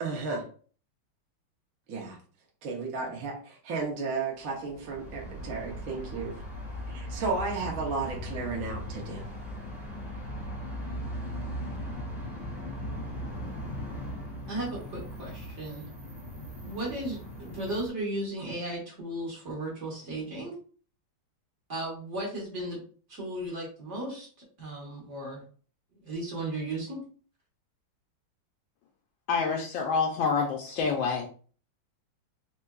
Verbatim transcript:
Uh-huh. Yeah. Okay, we got ha hand uh, clapping from Derek. Thank you. So I have a lot of clearing out to do. I have a quick question. What is, for those that are using A I tools for virtual staging, uh, what has been the tool you like the most, um, or at least the one you're using? Iris, they're all horrible. Stay away.